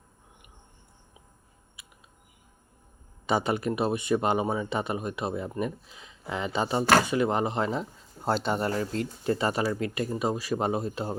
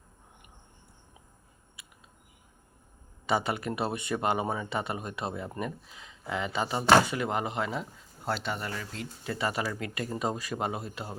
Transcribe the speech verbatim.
তাতাল কিন্তু অবশ্যই ভালো মানের তাতাল হইতে হবে আপনার। তাতাল তো আসলে ভালো হয় না, হয় তাতালের বিট, তাতালের বিটটা কিন্তু অবশ্যই ভালো হইতে হবে।